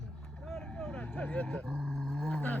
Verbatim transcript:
Yeter.